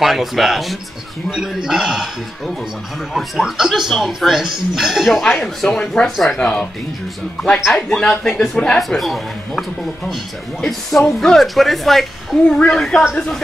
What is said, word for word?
Final smash. Accumulated damage is over one hundred percent. I'm just so impressed. Yo, I am so impressed right now. Danger zone. Like, I did not think this would happen. Multiple opponents at once. It's so good, but it's like, who really thought this was